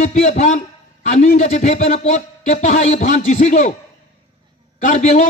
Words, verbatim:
pia phan aning ga che the pe na pot ke pa ha ye phan chi sik lo kar biang lo